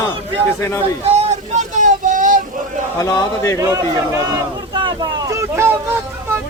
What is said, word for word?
ਕਿਸੇ ਨਾਲ ਵੀ ਹਾਲਾਤ ਦੇਖ ਲਓ ਕੀ ਹੈ ਮੁਲਾਜ਼ਮਾਂ